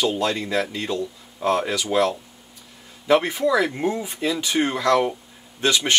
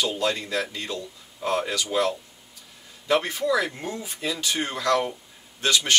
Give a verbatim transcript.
lighting that needle uh, as well. Now before I move into how this machine